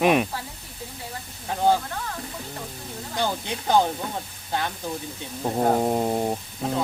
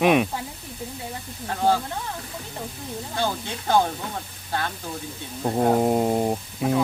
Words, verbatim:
อืมฝันนั่นสิเป็นยังไงว่าสิถึงมาเนาะคนที่โตซื้อแล้วเก้าเจ็ดเก้าผมว่าสามตัวจริงๆโอ้โห